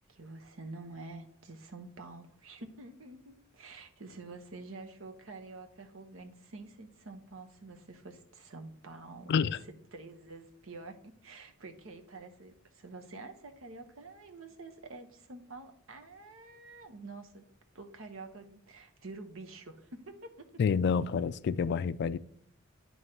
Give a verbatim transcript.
que você não é de São Paulo. Que se você já achou carioca arrogante sem ser de São Paulo, se você fosse de São Paulo, ia ser três vezes pior. Porque aí parece, se você, ah, você é carioca, ah, e você é de São Paulo, ah, nossa, o carioca vira o bicho. Sei não, parece que tem uma rivalidade.